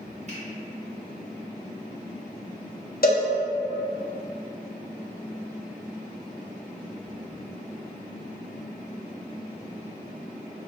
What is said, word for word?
(no speech)